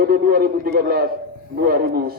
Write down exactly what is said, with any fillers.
dua ribu tiga belas dua ribu